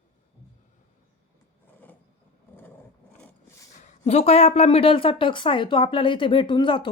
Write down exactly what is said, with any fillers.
जो काही आपला मिडलचा टक्स आहे तो आपल्याला इथे भेटून जातो.